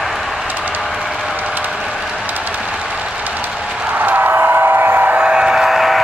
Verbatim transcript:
(no speech)